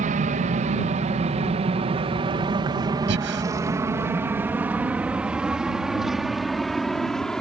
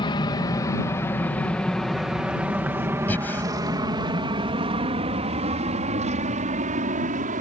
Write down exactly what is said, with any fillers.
(no speech)